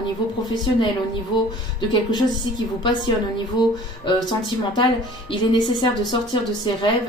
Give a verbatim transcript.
Au niveau professionnel, au niveau de quelque chose ici qui vous passionne, au niveau euh, sentimental, il est nécessaire de sortir de ces rêves